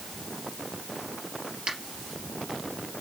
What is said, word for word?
(no speech)